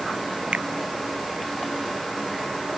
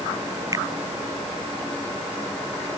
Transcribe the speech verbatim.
(no speech)